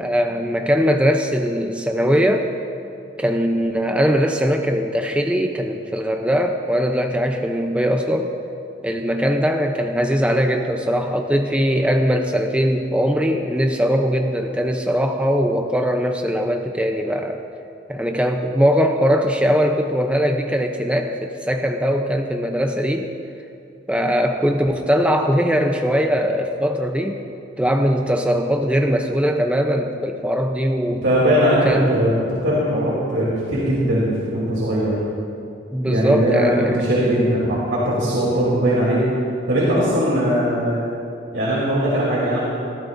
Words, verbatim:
آه، مكان مدرسة الثانوية كان أنا مدرسة ثانوية كانت داخلي، كانت في الغردقة وأنا دلوقتي عايش في المنوفية أصلا. المكان ده كان عزيز عليا جدا الصراحة، قضيت فيه أجمل سنتين في عمري، نفسي أروحه جدا تاني الصراحة وأكرر نفس اللي عملته تاني بقى. يعني كان معظم حوارات الشقاوة اللي كنت بقولها لك دي كانت هناك في السكن ده، وكان في المدرسة دي. فكنت مختل عقليا شوية الفترة دي، كنت بعمل تصرفات غير مسؤولة تماما في الحوارات دي و... فبقى عندك وكان تذكار حوارات كتير جدا وانت صغير. يعني بالظبط ده كنت يعني. شقي جدا حتى في الصور برضه باين عليك. طب انت اصلا آه، يعني انا هقول لك على حاجه.